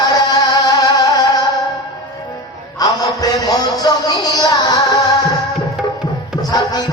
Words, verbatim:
ଆମ ପ୍ରେମ ଜମିଲା ଛାତି